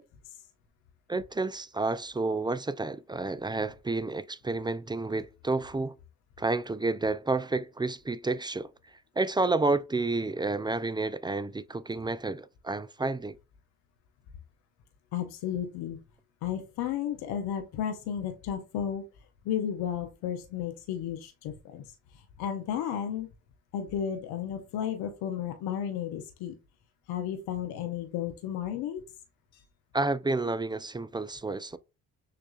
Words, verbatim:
Pretzels are so versatile, and I have been experimenting with tofu, trying to get that perfect crispy texture. It's all about the uh, marinade and the cooking method I'm finding. Absolutely. I find uh, that pressing the tofu really well first makes a huge difference. And then a good, uh, you know, flavorful mar- marinade is key. Have you found any go-to marinades? I have been loving a simple soy sauce.